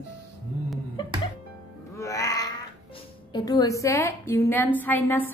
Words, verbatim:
এইটো হৈছে union China